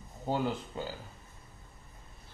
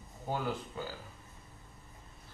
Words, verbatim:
whole square.